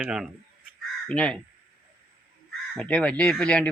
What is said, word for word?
ആണ്. പിന്നെ മറ്റേ വലിയ ഇപ്പില്ലാണ്ട്